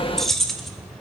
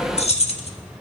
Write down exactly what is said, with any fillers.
(no speech)